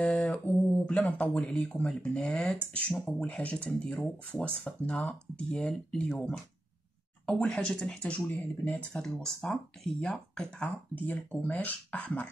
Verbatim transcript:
أه وبلا ما نطول عليكم البنات، شنو اول حاجه تنديروا في وصفتنا ديال اليوم؟ اول حاجه تنحتاجوا ليها البنات في هذه الوصفه هي قطعه ديال القماش احمر.